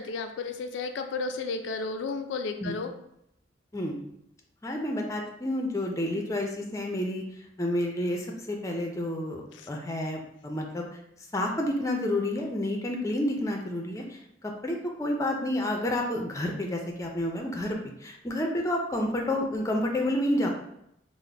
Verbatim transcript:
आपको, जैसे चाहे कपड़ों से लेकर हो, रूम को लेकर हो। हुँ। हाँ, मैं बता चुकी हूँ जो डेली चॉइसेस हैं मेरी अ, मेरे लिए सबसे पहले जो अ, है अ, मतलब साफ दिखना ज़रूरी है, नीट एंड क्लीन दिखना ज़रूरी है। कपड़े तो कोई बात नहीं, अगर आप घर पे जैसे कि आपने बोला घर पे, घर पे तो आप कम्फर्टो कंफर्टेबल में ही जाओ।